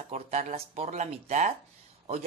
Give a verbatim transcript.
cortarlas por la mitad o ya